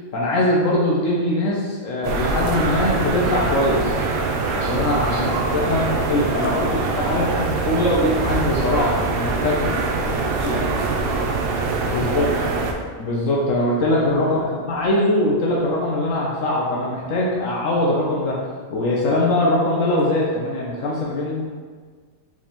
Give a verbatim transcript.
فانا عايزك برضه تجيب لي ناس لحد ما بتطلع كويس عشان انا عشان تفهم كل لو جيت عندي بصراحه بالظبط. انا قلت لك الرقم اللي انا عايزه وقلت لك الرقم اللي انا هدفعه، فانا محتاج اعوض الرقم ده. ويا سلام بقى الرقم ده لو زاد كمان، يعني خمسة مليون